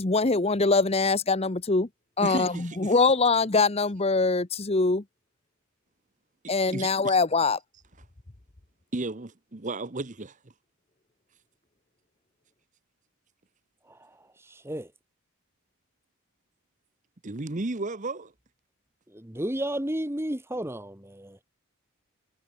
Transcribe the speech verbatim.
One Hit Wonder, Loving Ass got number two. Um, Roll On got number two. And now we're at W A P. Yeah, wow, what you got? Shit. Do we need what vote? Do y'all need me? Hold on, man.